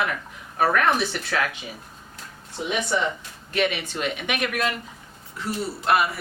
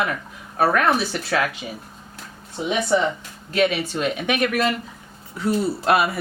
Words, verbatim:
around this attraction. So let's uh get into it. And thank everyone who um, has